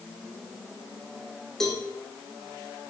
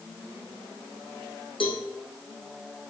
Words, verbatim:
(no speech)